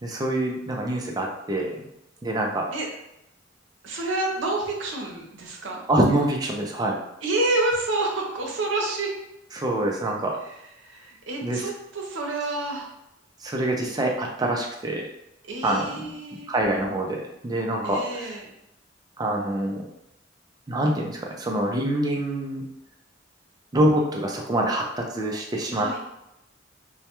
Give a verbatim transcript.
で、そういうなんかニュースがあって、で、なんかえ、それはノンフィクションですか？あ、ノンフィクションです。はい。ええ、嘘、恐ろしい。そうです、なんか。え、ちょっとそれは。それが実際あったらしくて、えー、あの海外の方で。で、なんか、えー、あの、なんていうんですかね、その人間、ロボットがそこまで発達してしまっ